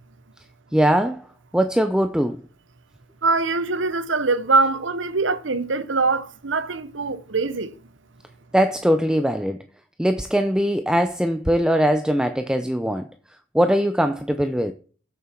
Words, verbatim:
Yeah, what's your go to? Uh, usually just a lip balm or maybe a tinted cloth, nothing too crazy. That's totally valid. Lips can be as simple or as dramatic as you want. What are you comfortable with?